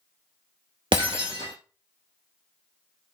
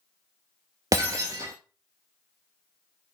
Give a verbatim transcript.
(no speech)